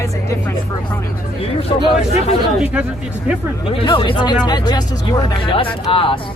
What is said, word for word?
Is it different for a pronoun? Well, it's different because it's different. Because no, it's, it's, it's just as you were just asked.